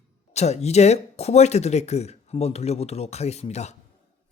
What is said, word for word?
자, 이제 코발트 드래그 한번 돌려보도록 하겠습니다.